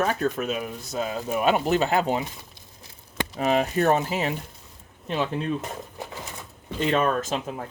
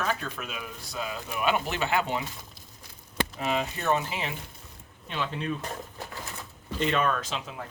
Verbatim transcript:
tractor for those, uh, though. I don't believe I have one uh, here on hand. You know, like a new eight R or something like